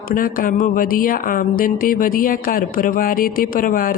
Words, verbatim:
ਆਪਣਾ ਕੰਮ ਵਧੀਆ ਆਮਦਨ ਤੇ ਵਧੀਆ ਘਰ ਪਰਿਵਾਰ ਤੇ ਪਰਿਵਾਰ